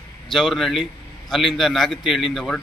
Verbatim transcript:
ಜವರನಹಳ್ಳಿ, ಅಲ್ಲಿಂದ ನಾಗತಿಹಳ್ಳಿಯಿಂದ ಹೊರಟು